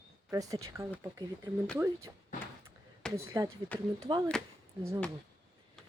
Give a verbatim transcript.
Просто чекали, поки відремонтують. В результаті відремонтували знову.